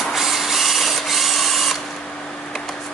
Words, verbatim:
(no speech)